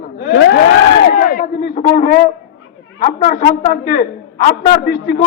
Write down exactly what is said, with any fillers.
একটা জিনিস বলবো, আপনার সন্তানকে আপনার দৃষ্টিকোণ